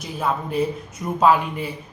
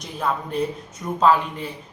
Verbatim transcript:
ချိန်ရဘူးတဲ့ယူရိုပါလီနဲ့